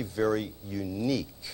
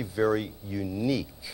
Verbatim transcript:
very unique